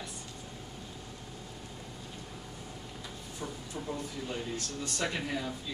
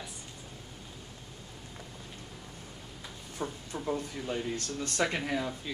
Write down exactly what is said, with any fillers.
For, for both of you ladies. In the second half, you